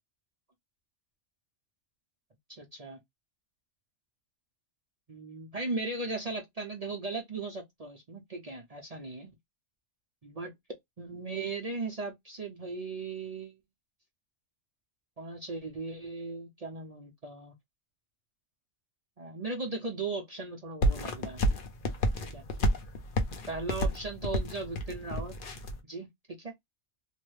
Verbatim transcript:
अच्छा अच्छा। हम्म, भाई मेरे को जैसा लगता है ना, देखो गलत भी हो सकता हो इसमें, ठीक है, ऐसा नहीं है, बट मेरे हिसाब से भाई होना चाहिए, क्या नाम है उनका, अ, मेरे को देखो दो ऑप्शन में थोड़ा वो लग रहा है, ठीक है। पहला ऑप्शन तो हो गया विपिन रावत जी, ठीक है।